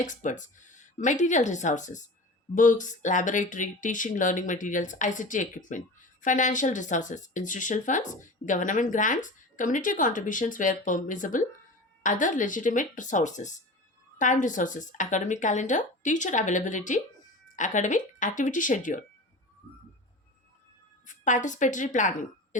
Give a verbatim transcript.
experts. Material resources: books, laboratory, teaching learning materials, I C T equipment. Financial resources: institutional funds, government grants, community contributions where permissible, other legitimate sources. Time resources: academic calendar, teacher availability, academic activity schedule. Participatory planning